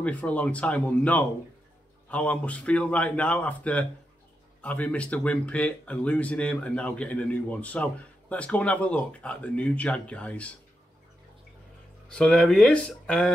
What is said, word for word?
me for a long time will know how I must feel right now after having Mister Wimpy and losing him and now getting a new one. So let's go and have a look at the new Jag, guys. So there he is. Uh,